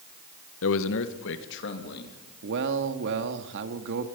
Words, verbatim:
There was an earthquake trembling. Well, well, I will go